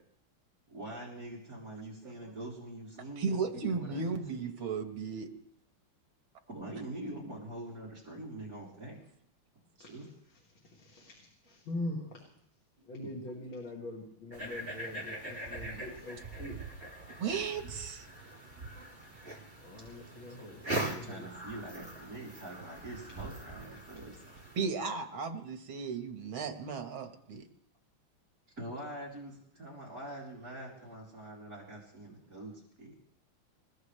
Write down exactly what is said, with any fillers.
Why nigga talking about you seeing a ghost when you seen it? What you mute me for a bit? Like nigga, I'm about to hold another straight nigga on back. That means that me know that go to not going to what? I'm trying to feel like a nigga talking like this most times. B, I obviously said you nut my up, bitch. So why did you tell me? Why did you lie to my son that like I seen the ghost, bitch?